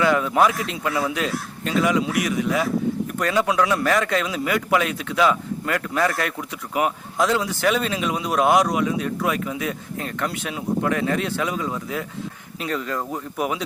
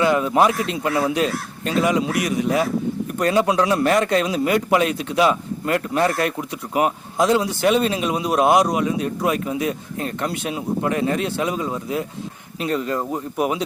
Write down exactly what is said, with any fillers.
Marketing பண்ண வந்து எங்களால் முடியறதில்ல. இப்போ என்ன பண்ணுறோன்னா மேரக்காய் வந்து மேட்டுப்பாளையத்துக்கு தான் மேட்டு மேரக்காய் கொடுத்துட்ருக்கோம். அதில் வந்து செலவினங்கள் வந்து ஒரு ஆறு ரூபாலேருந்து எட்டு ரூபாய்க்கு வந்து எங்கள் கமிஷன் உட்பட நிறைய செலவுகள் வருது. நீங்கள் இப்போ வந்து